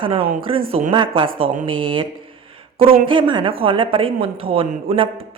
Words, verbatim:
ทนองคลื่นสูงมากกว่าสองเมตรกรุงเทพมหานครและปริมณฑลอุณห